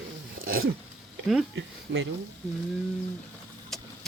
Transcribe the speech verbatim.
ไม่รู้